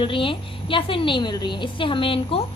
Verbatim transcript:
मिल रही हैं या फिर नहीं मिल रही हैं। इससे हमें इनको